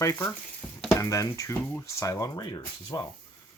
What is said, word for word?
Viper, and then two Cylon Raiders as well.